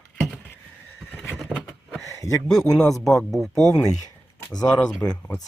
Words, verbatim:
Якби у нас бак був повний, зараз би оце